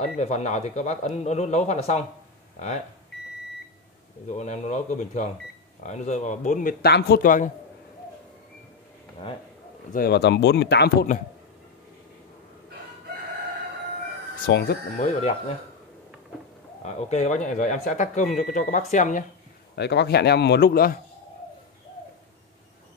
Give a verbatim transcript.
ấn về phần nào thì các bác ấn nút nấu phát là xong. Đấy. Ví dụ em nó cơ bình thường. Đấy, nó rơi vào bốn mươi tám phút các bác nhé. Đấy. Rơi vào tầm bốn mươi tám phút này. Xoong rất mới và đẹp nhé. Đấy, ok các bác nhé. Rồi em sẽ tắt cơm cho, cho các bác xem nhé. Đấy, các bác hẹn em một lúc nữa.